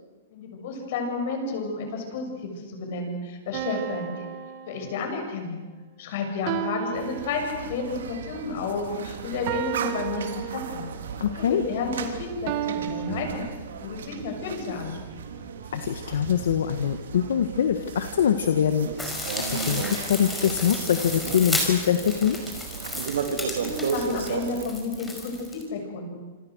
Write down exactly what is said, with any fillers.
Nimm dir bewusst kleine Momente, um etwas Positives zu benennen. Das stärkt dein Kind. Für echte Anerkennung. Schreib dir am Tagesende drei konkrete Situationen auf und erwähne sie beim nächsten Kochen. Diese Okay. ehrliches Feedback zur Gewohnheit fühlt sich natürlicher an. Also ich glaube, so eine Übung hilft, achtsamer zu werden. Welche Möglichkeiten gibt es noch, solche Routinen im Team zu entwickeln? Viele machen am Ende vom Meeting kurze Feedbackrunden.